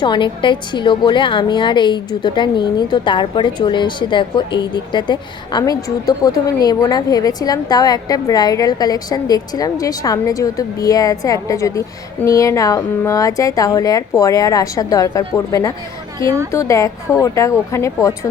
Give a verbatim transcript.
অনেকটাই ছিল বলে আমি আর এই জুতোটা নিইনি। তো তারপরে চলে এসে দেখো এই দিকটাতে আমি জুতো প্রথমে নেব না ভেবেছিলাম, তাও একটা ব্রাইডাল কালেকশন দেখছিলাম যে সামনে যেহেতু বিয়ে আছে একটা যদি নিয়ে নেওয়া যায় তাহলে আর পরে আর আসার দরকার পড়বে না। কিন্তু দেখো ওটা ওখানে পছন্দ